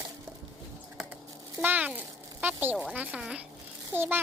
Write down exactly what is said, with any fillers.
บ้านป้าติ๋วนะคะที่บ้าน